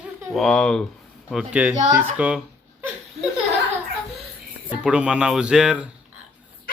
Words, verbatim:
Wow, okay తీసుకో. ఇప్పుడు మన ఉజేర్